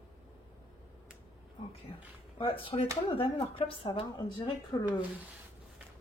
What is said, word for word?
Ok. Ouais, sur les toiles de Diamond Art Club, ça va. On dirait que le...